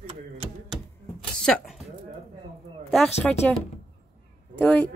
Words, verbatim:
Zo. Dag schatje. Doei.